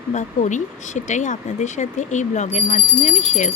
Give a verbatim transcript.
বা করি সেটাই আপনাদের সাথে এই ব্লগের মাধ্যমে আমি শেয়ার